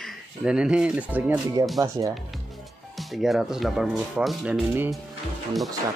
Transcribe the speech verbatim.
Dan ini listriknya tiga fase ya, tiga ratus delapan puluh volt, dan ini untuk